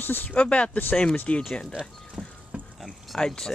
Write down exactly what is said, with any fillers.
This is about the same as the agenda, um, I'd say.